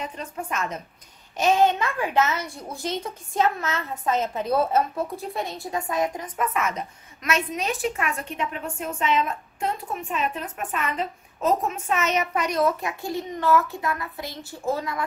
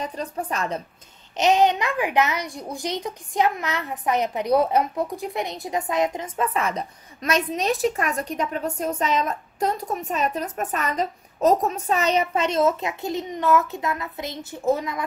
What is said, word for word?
traspassada. É, na verdade, o jeito que se amarra a saia pariô é um pouco diferente da saia transpassada. Mas neste caso aqui, dá pra você usar ela tanto como saia transpassada ou como saia pariô, que é aquele nó que dá na frente ou na lateral.